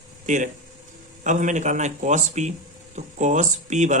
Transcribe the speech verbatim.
तेरह। अब हमें निकालना है कॉस पी, तो कॉस पी